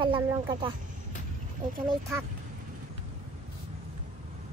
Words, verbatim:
পারলাম লঙ্কাটা এখানেই থাক।